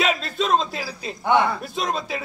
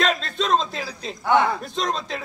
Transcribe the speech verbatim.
என் விஸ்வரூபத்தை எடுத்தேன். விஸ்வரூபத்தை